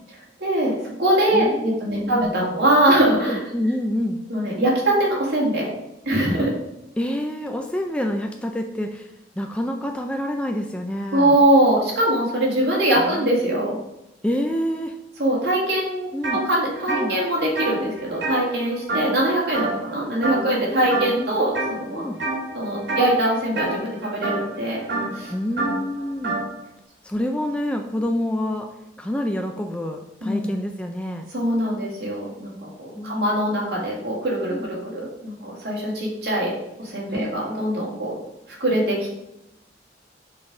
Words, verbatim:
で、そこで、えっとね、食べたのは、うんうんうん。もうね、焼きたてのおせんべい。ええ、おせんべいの焼きたてって、なかなか食べられないですよね。そう、しかもそれ自分で焼くんですよ。ええ。そう、体験うん。もかんで体験もできるんですけど、体験してななひゃくえんだったかな、ななひゃくえんで体験と、そのうん。その焼いたおせんべいは自分で食べれるんで。うーん。それはね、子供がかなり喜ぶうん。体験ですよね。そうなんですよ。なんかこう、うん。窯の中でこう、くるくるくるくる、なんか最初ちっちゃいおせんべいがどんどんこう膨れてき